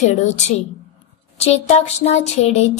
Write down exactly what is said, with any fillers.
તેડો છે. ચેતાક્ષના છેડેથી